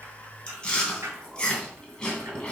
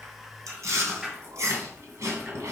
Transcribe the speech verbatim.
(no speech)